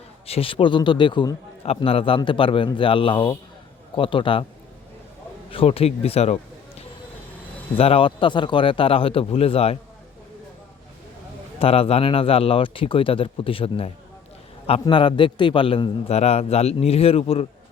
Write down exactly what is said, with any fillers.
শেষ পর্যন্ত দেখুন, আপনারা জানতে পারবেন যে আল্লাহ কতটা সঠিক বিচারক। যারা অত্যাচার করে তারা হয়তো ভুলে যায়, তারা জানে না যে আল্লাহ ঠিকই তাদের প্রতিশোধ নেয়। আপনারা দেখতেই পারলেন যারা নিরীহের উপর